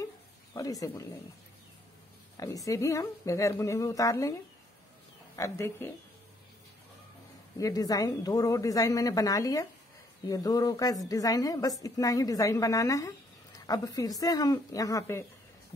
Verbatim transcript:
और इसे बुन लेंगे। अब इसे भी हम बगैर बुने हुए उतार लेंगे। अब देखिए ये डिजाइन, दो रो डिजाइन मैंने बना लिया। ये दो रो का डिजाइन है, बस इतना ही डिजाइन बनाना है। अब फिर से हम यहाँ पे